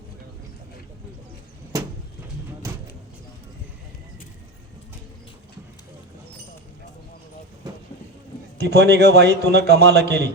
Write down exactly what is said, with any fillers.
तिफानी ग बाई तुन कमाल केली.